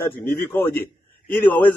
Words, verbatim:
nivikoje ili waweze